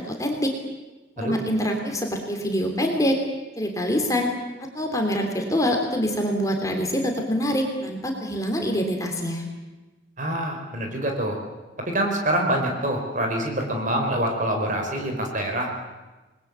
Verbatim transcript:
otentik. Format Lalu, interaktif seperti video pendek, cerita lisan, atau pameran virtual itu bisa membuat tradisi tetap menarik tanpa kehilangan identitasnya. ah, bener juga tuh. Tapi kan sekarang banyak tuh tradisi berkembang lewat kolaborasi lintas daerah.